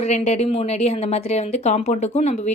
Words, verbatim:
ரெண்டு அடி மூணு அடி அந்த மாதிரி வந்து காம்பவுண்டுக்கும் நம்ம